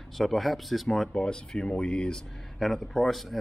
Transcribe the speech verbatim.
So perhaps this might buy us a few more years, and at the price